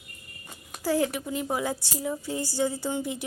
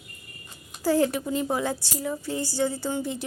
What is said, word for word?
তো এটুকুনি বলার ছিল। প্লিজ যদি তুমি ভিডিও